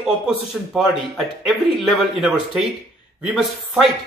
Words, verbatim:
opposition party at every level in our state, we must fight